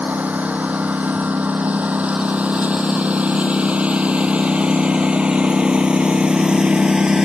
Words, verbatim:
(no speech)